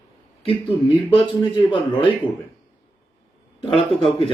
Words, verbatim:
কিন্তু নির্বাচনে যে এবার লড়াই করবেন তারা তো কাউকে